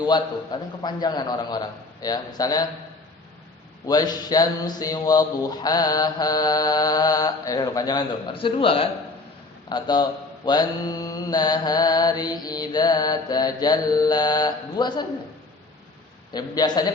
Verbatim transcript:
Waktu kadang kepanjangan orang-orang, ya. Misalnya wasyamsi waduhaha, eh kepanjangan tuh. Harusnya dua kan? Atau wan nahari idza tajalla, dua saja. Ya, biasanya